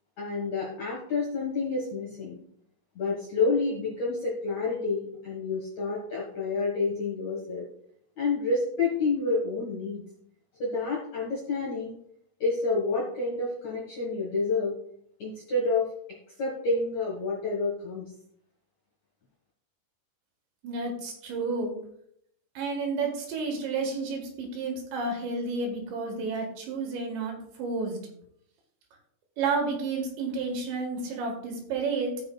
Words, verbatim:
and uh, after something is missing, but slowly it becomes a clarity and you start uh, prioritizing yourself and respecting your own needs. So that understanding is uh, what kind of connection you deserve instead of accepting uh, whatever comes. That's true. And in that stage, relationships becomes uh, healthier because they are chosen, not forced. Love becomes intentional instead of desperate.